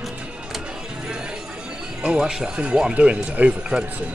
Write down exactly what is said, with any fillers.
Oh, actually, I think what I'm doing is over crediting.